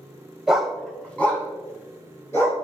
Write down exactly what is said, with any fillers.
(no speech)